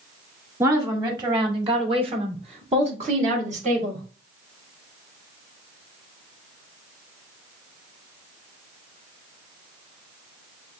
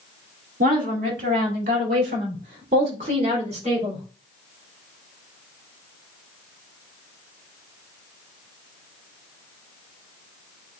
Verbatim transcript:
One of them ripped around and got away from him, bolted clean out of the stable.